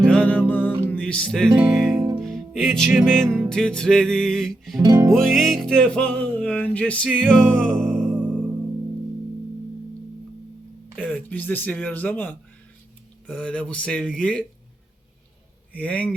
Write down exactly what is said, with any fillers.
Canımın istediği, içimin titrediği, bu ilk defa, öncesi yok. Evet, biz de seviyoruz ama böyle bu sevgi yenge